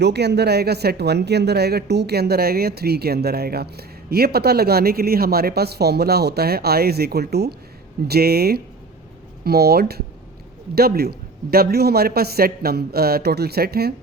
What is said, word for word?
Zero के अंदर आएगा, सेट वन के अंदर आएगा, टू के अंदर आएगा या थ्री के अंदर आएगा। ये पता लगाने के लिए हमारे पास फॉर्मूला होता है I is equal to J mod W. W हमारे पास सेट नंबर टोटल सेट है,